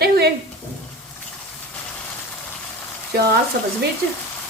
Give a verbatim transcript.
हुए चार सब्ज विच